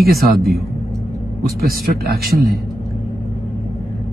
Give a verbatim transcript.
के साथ भी हो, उस पर स्ट्रिक्ट एक्शन लें।